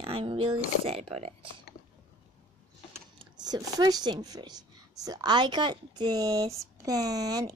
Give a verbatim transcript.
I'm really sad about it. So first thing first. So I got this pen.